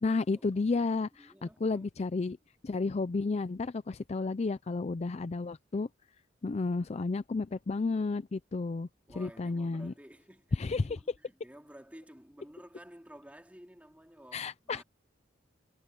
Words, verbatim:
Nah, itu dia. Aku lagi cari cari hobinya. Ntar aku kasih tahu lagi ya kalau udah ada waktu. Heeh, soalnya aku mepet banget gitu Wah ini ceritanya. mah berarti ini mah berarti cum- bener kan interogasi ini namanya. Wah